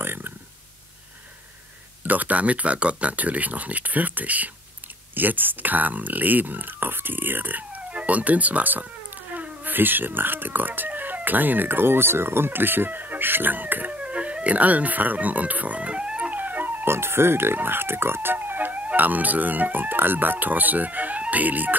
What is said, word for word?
räumen. Doch damit war Gott natürlich noch nicht fertig. Jetzt kam Leben auf die Erde und ins Wasser. Fische machte Gott, kleine, große, rundliche, schlanke, in allen Farben und Formen. Und Vögel machte Gott, Amseln und Albatrosse, Pelikane.